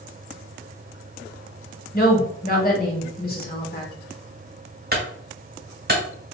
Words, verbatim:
No, not that name, Missus Halifax.